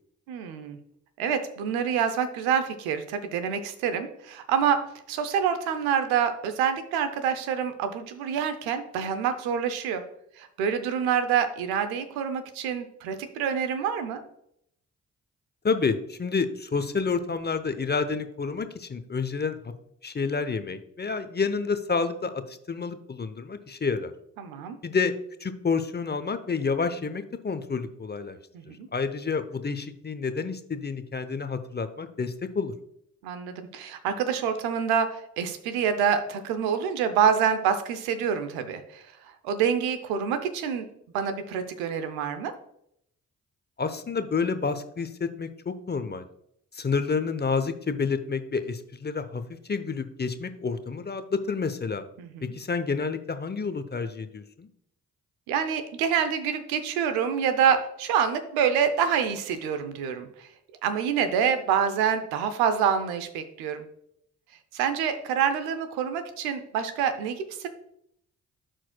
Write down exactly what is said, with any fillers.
Hımm. Evet, bunları yazmak güzel fikir. Tabii denemek isterim. Ama sosyal ortamlarda özellikle arkadaşlarım abur cubur yerken dayanmak zorlaşıyor. Böyle durumlarda iradeyi korumak için pratik bir önerin var mı? Tabii, şimdi sosyal ortamlarda iradeni korumak için önceden hafif bir şeyler yemek veya yanında sağlıklı atıştırmalık bulundurmak işe yarar. Tamam. Bir de küçük porsiyon almak ve yavaş yemek de kontrolü kolaylaştırır. Hı hı. Ayrıca o değişikliği neden istediğini kendine hatırlatmak destek olur. Anladım. Arkadaş ortamında espri ya da takılma olunca bazen baskı hissediyorum tabii. O dengeyi korumak için bana bir pratik önerin var mı? Aslında böyle baskı hissetmek çok normal. Sınırlarını nazikçe belirtmek ve esprilere hafifçe gülüp geçmek ortamı rahatlatır mesela. Hı hı. Peki sen genellikle hangi yolu tercih ediyorsun? Yani genelde gülüp geçiyorum ya da şu anlık böyle daha iyi hissediyorum diyorum. Ama yine de bazen daha fazla anlayış bekliyorum. Sence kararlılığımı korumak için başka ne gibisin?